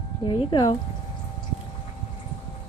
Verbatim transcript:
There you go.